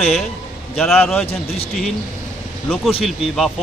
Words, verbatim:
যারা রয়েছেন দৃষ্টিহীন লোকশিল্পী বা